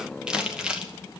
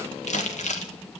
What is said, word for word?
(no speech)